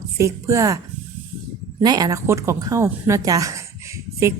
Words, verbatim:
เสกเพื่อในอนาคตของเฮาเนาะจ้ะเสก